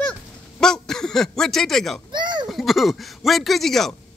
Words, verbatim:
Boo! Boo! Where'd Tay-Tay go? Boo! Boo! Where'd Quizzy go?